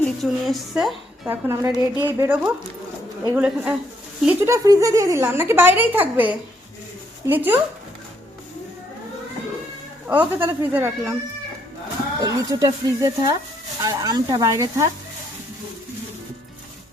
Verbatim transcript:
লিচু নিয়ে এসছে, তো এখন আমরা রেডি বেরোবো। এগুলো এখানে লিচুটা ফ্রিজে দিয়ে দিলাম নাকি বাইরেই থাকবে লিচু? ওকে তাহলে ফ্রিজে রাখলাম। লিচুটা ফ্রিজে থাক আর আমটা বাইরে থাক।